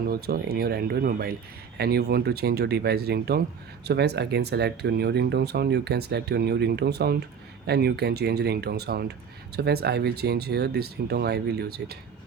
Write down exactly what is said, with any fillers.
also in your Android mobile, and you want to change your device ringtone. So friends, again select your new ringtone sound. You can select your new ringtone sound and you can change ringtone sound. So friends, I will change here this ringtone, I will use it.